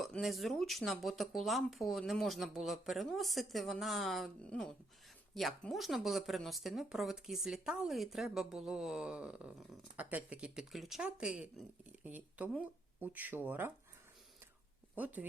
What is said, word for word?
незручно, бо таку лампу не можна було переносити, вона, ну, як, можна було переносити, ну, проводки злітали, і треба було, опять-таки, підключати, і тому учора, от він